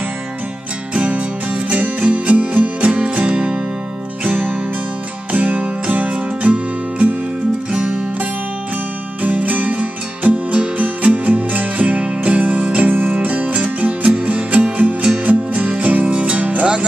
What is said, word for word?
(no speech)